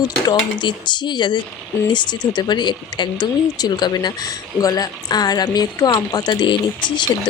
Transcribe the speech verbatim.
দুধ টক দিচ্ছি যাতে নিশ্চিত হতে পারি একদমই চুলকাবে না গলা। আর আমি একটু আম পাতা দিয়ে নিচ্ছি সেদ্ধ